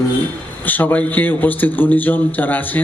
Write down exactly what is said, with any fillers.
সবাইকে উপস্থিত গুণীজন যারা আছেন